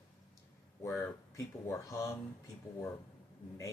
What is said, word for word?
where people were hung, people were naked.